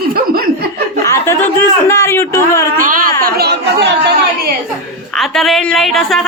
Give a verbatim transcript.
आता तो दिसणार युट्यूब वरती. आता रेड लाईट असा